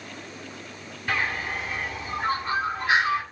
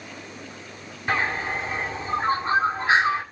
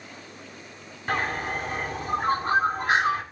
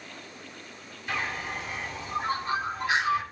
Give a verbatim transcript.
(no speech)